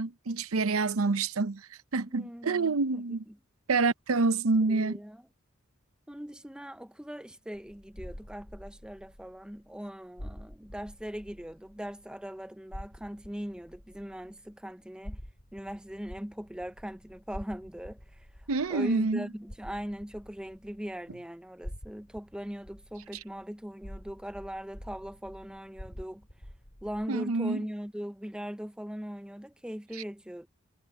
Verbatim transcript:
Hiçbir yere yazmamıştım. Hmm. Garanti olsun İyi diye. ya. Onun dışında okula işte gidiyorduk arkadaşlarla falan. O derslere giriyorduk. Ders aralarında kantine iniyorduk. Bizim mühendislik kantini üniversitenin en popüler kantini falandı. O yüzden Hmm. ç- aynen çok renkli bir yerdi yani orası. Toplanıyorduk, sohbet muhabbet oynuyorduk. Aralarda tavla falan oynuyorduk. Hı Langırt hı. oynuyorduk, bilardo falan oynuyorduk. Keyifli geçiyordu.